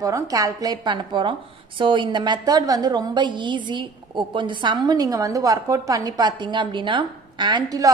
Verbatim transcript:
போறோம் கால்குலேட் பண்ண போறோம் சோ இந்த மெத்தட் வந்து ரொம்ப ஈஸி கொஞ்சம் சம் நீங்க வந்து வொர்க் அவுட் பண்ணி பாத்தீங்க அப்படினா ஆன்டி